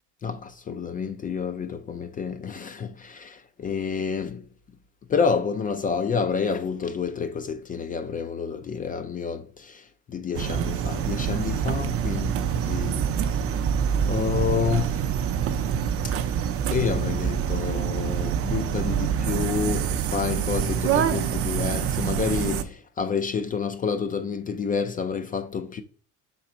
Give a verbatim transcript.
No, assolutamente io la vedo come te. E... Però, boh, non lo so, io avrei avuto due o tre cosettine che avrei voluto dire al mio di dieci anni fa. Dieci anni fa, quindi... oh, e io avrei detto buttati di più, fai cose Right. totalmente diverse. Magari avrei scelto una scuola totalmente diversa, avrei fatto più